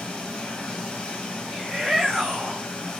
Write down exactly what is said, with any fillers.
Yeah.